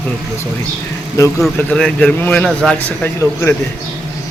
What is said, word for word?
लवकर उठलं सॉरी लवकर उठलं कारण गरमीमुळे ना जाग सकाळची लवकर येते